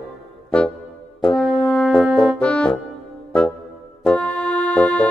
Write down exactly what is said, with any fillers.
(no speech)